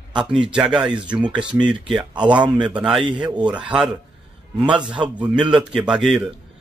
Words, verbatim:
अपनी जगह इस जम्मू कश्मीर के अवाम में बनाई है और हर मजहब व मिल्लत के बगैर